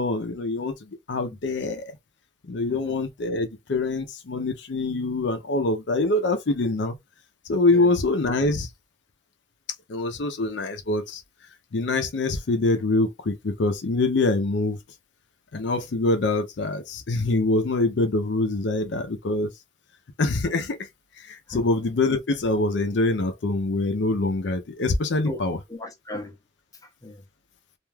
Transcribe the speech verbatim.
You know, you want to be out there. You know, you don't want uh, the parents monitoring you and all of that. You know that feeling now. So it was so nice. It was so so nice, but the niceness faded real quick because immediately I moved, I now figured out that it was not a bed of roses either because some of the benefits I was enjoying at home were no longer there, especially Oh, power. automatically. Yeah.